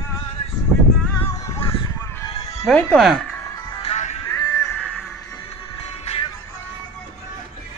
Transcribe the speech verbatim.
Vem, Tonha.